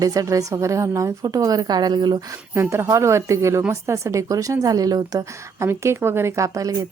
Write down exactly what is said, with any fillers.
चा ड्रेस वगैरे घालून आम्ही फोटो वगैरे काढायला गेलो. नंतर हॉलवरती गेलो. मस्त असं डेकोरेशन झालेलं होतं. आम्ही केक वगैरे कापायला घेतलं.